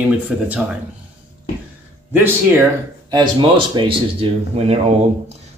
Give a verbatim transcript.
it for the time. This here, as most bases do when they're old,